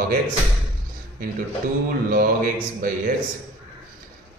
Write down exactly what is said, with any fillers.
log x into two log x by x